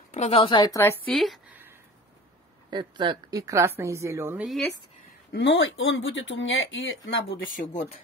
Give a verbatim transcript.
продолжает расти. Это и красный, и зеленый есть. Но он будет у меня и на будущий год.